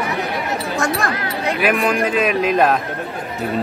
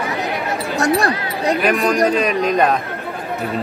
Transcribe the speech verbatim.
প্রেম মন্দিরের লীলা।